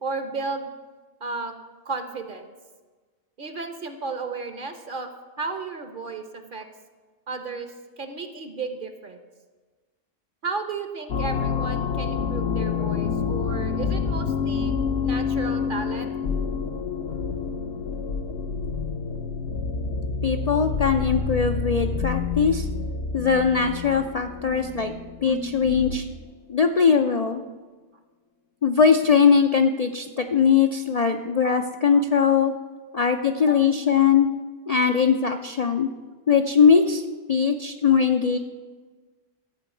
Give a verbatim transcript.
or build uh, confidence. Even simple awareness of how your voice affects others can make a big difference. How do you think everyone can improve their voice, or is it mostly natural talent? People can improve with practice. The natural factors like pitch range do play a role. Voice training can teach techniques like breath control, articulation, and inflection, which makes speech more engaging.